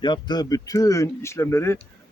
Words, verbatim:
yaptığı bütün işlemleri